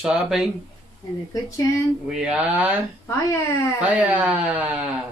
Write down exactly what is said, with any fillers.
Sabing. In the kitchen. We are fire. Fire.